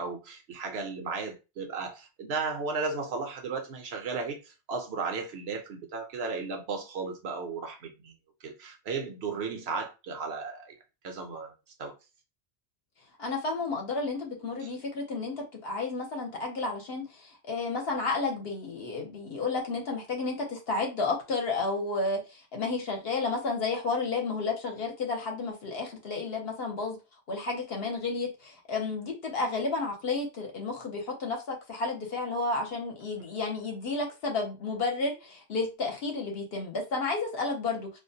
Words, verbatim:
أو الحاجة اللي معايا تبقى ده هو أنا لازم أصلّحها دلوقتي ما هي شغّالة أهي، أصبر عليها في اللاب في البتاع كده، ألاقي اللاب باظ خالص بقى وراح منّي وكده، فهي بتضرني ساعات على يعني كذا م مستوى. أنا فاهمة ومقدّرة اللي أنت بتمُر بيه، فكرة إن أنت بتبقى عايز مثلًا تأجّل علشان آآ مثلًا عقلك بي بيقول لك إن أنت محتاج إن أنت تستعد أكتر أو آه، ما هي شغّالة مثلًا زي حوار اللاب، ما هو اللاب شغّال كده لحد ما في الآخر تلاقي اللاب مثلًا باظ والحاجة كمان غليت. آمم دي بتبقى غالبًا عقلية المُخ بيحُط نَفْسك في حالة دفاع اللي هو عشان ي يعني يدّي لك سبب مُبرِّر للتأخير اللي بيتم. بس أنا عايزة أسألك برضه،